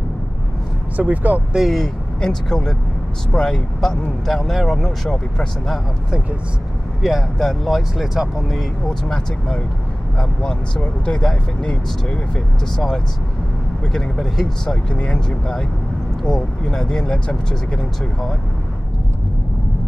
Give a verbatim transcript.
So we've got the intercooler spray button down there. I'm not sure I'll be pressing that. I think it's, yeah, the lights lit up on the automatic mode um, one, so it will do that if it needs to, if it decides we're getting a bit of heat soak in the engine bay, or, you know, the inlet temperatures are getting too high.